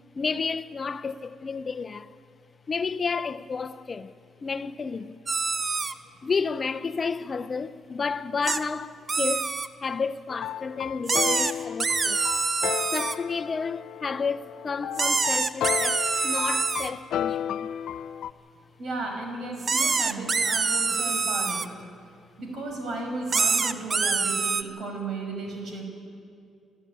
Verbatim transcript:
Maybe it's not discipline they lack. Maybe they are exhausted mentally. We romanticize hustle, but burnout kills habits faster than laziness ever could. Sustainable habits come from self respect, not self punishment. Yeah, and yes, you know, habits are also empowering because while we can't control our daily economy, relationship,